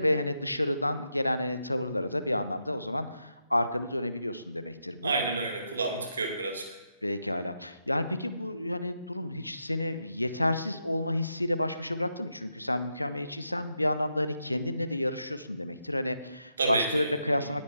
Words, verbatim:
Eee, dışarıdan gelen, eee, tavırları da bir yandan da o zaman arkana dönebiliyorsun demektir, değil mi? Aynen öyle. Kulağıma tıkıyorum birazcık. Pekâlâ. Yani, peki bu, yani, durum hiç seni yetersiz olma hissiyle baş başa bıraktı mı? Çünkü sen mükemmeliyetçiysen bir anlamda, hani, kendinle de yarışıyorsun demektir. Hani, Tabii ki. başkalarıyla kıyasla